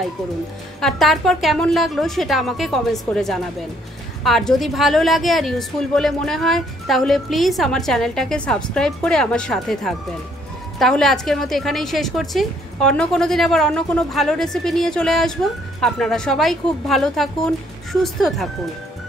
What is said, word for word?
Try করুন, আর তারপর কেমন লাগলো সেটা আমাকে কমেন্টস করে জানাবেন। আর যদি ভালো লাগে আর ইউজফুল বলে মনে হয় তাহলে প্লিজ আমার চ্যানেলটাকে সাবস্ক্রাইব করে আমার সাথে থাকবেন। তাহলে আজকের মতো এখানেই শেষ করছি, অন্য কোনো দিন আবার অন্য কোনো ভালো রেসিপি নিয়ে চলে আসবো। আপনারা সবাই খুব ভালো থাকুন, সুস্থ থাকুন।